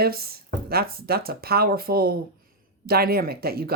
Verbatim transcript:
That's that's a powerful dynamic that you got.